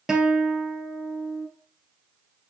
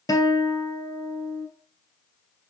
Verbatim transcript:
(no speech)